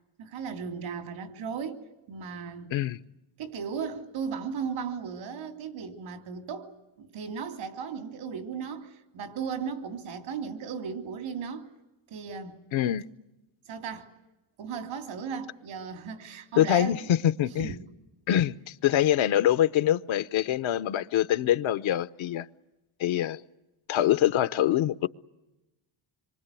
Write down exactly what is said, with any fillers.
Nó khá là rườm rà và rắc rối, mà Ừm. cái kiểu á, tôi vẫn phân vân giữa cái việc mà tự túc thì nó sẽ có những cái ưu điểm của nó, và tour nó cũng sẽ có những cái ưu điểm của riêng nó. Thì à, Ừm. sao ta, cũng hơi khó xử ha. Giờ không Tôi thấy lẽ tôi thấy như này nữa, đối với cái nước mà cái cái nơi mà bạn chưa tính đến bao giờ thì, à, thì, à, thử thử coi thử một